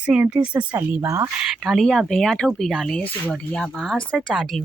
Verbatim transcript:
စင်သစ်ဆက်ဆက်လေးပါဒါလေးကဘယ်ရထုတ်ပေးတာလဲဆိုတော့ဒီကပါစက်ကြဒီ